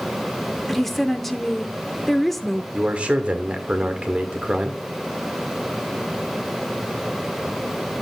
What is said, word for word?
But he said unto me, there is no... You are sure then that Bernard committed the crime?